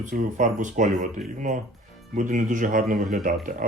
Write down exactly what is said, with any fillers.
цю фарбу сколювати, і воно буде не дуже гарно виглядати.